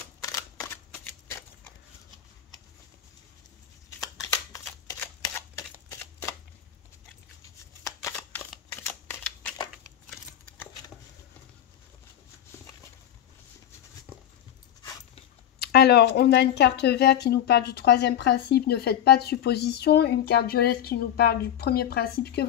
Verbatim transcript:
Alors, on a une carte verte qui nous parle du troisième principe, ne faites pas de suppositions. Une carte violette qui nous parle du premier principe, que